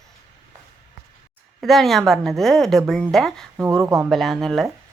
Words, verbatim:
ഇതാണ് ഞാൻ പറഞ്ഞത് ഡബിളിൻ്റെ നൂറ് കോമ്പല എന്നുള്ളത്.